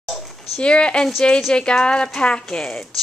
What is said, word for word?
Kira and J J got a package.